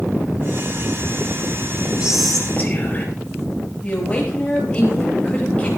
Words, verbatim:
Dude. The Awakener of England could have